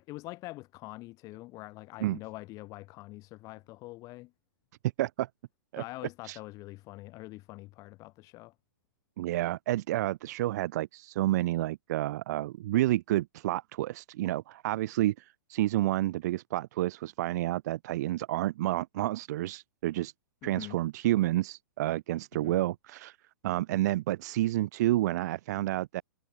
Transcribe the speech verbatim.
It was like that with Connie too, where I like I have mm. no idea why Connie survived the whole way. Yeah. But I always thought that was really funny, a really funny part about the show. Yeah, and uh, the show had like so many like uh, uh, really good plot twists. You know, obviously season one, the biggest plot twist was finding out that Titans aren't mo- monsters; they're just transformed mm-hmm. humans uh, against their will. Um, and then, but season two, when I found out that